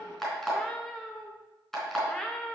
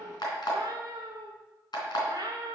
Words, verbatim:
(no speech)